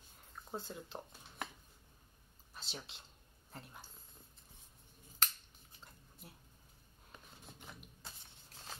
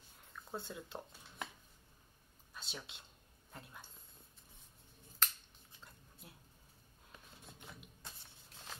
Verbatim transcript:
こうすると箸置きになります。ね、